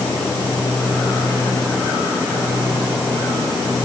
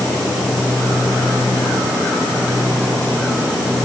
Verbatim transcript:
(no speech)